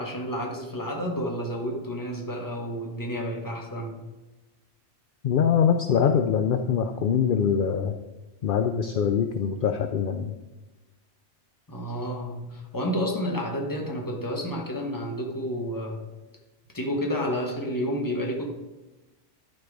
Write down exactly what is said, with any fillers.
عشان العجز في العدد ولا زودتوا ناس بقى والدنيا بقت أحسن؟ لا، نفس العدد، لأن احنا محكومين بال- بعدد الشبابيك المتاحة لنا. آه. هو أنتوا أصلا الأعداد ديت أنا كنت بسمع كده إن عندكوا بتيجوا كده على آخر اليوم بيبقى ليكوا